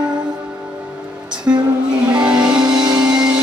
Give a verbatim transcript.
to me.